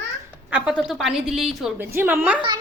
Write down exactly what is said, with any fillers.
আপাতত পানি দিলেই চলবে। জি মাম্মা।